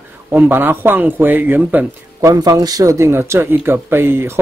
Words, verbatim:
我们把它换回原本官方设定的这一个背后